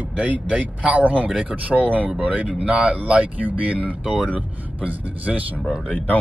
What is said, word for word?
They they power hungry, they control hungry, bro. They do not like you being in an authoritative position, bro. They don't.